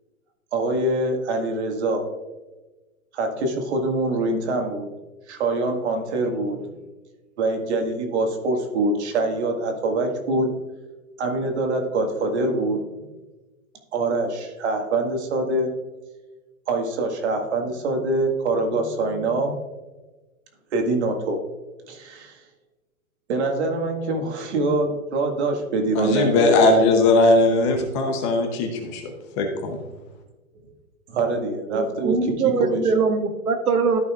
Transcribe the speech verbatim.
آقای علیرضا خطکش خودمون رویینتن بود، شایان هانتر بود، وحید جلیلی بازپرس بود، شیاد اتابک بود، امین عدالت گادفادر بود، آرش شهروند ساده، آیسا شهروند ساده، کاراگاه ساینا، فدی ناتو. به نظر من که مافیا را داشت بدی رو آجی به علیرضا رای نمیدیم فکر کنم ساینا کیک میشد. فکر کنم آره دیگه رفته بود که کیکو بشه.